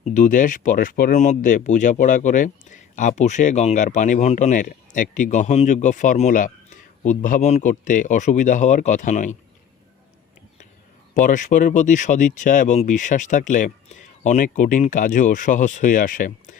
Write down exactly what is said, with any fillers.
দুদেশ পরস্পরের মধ্যে বোঝাপড়া করে আপোষে গঙ্গার পানি বণ্টনের একটি গ্রহণযোগ্য ফর্মুলা উদ্ভাবন করতে অসুবিধা হওয়ার কথা নয়। পরস্পরের প্রতি সদিচ্ছা এবং বিশ্বাস থাকলে অনেক কঠিন কাজও সহজ হয়ে আসে।